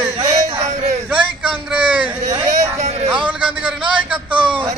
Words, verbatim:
జై కాంగ్రెస్, రాహుల్ గాంధీ గారి నాయకత్వం.